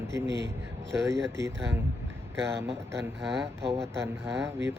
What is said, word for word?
ทินีเสยยติทังกามตัณหาภวตัณหาวิ